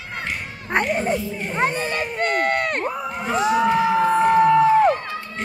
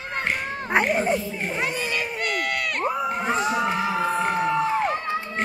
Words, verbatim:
Allez les filles, allez les filles.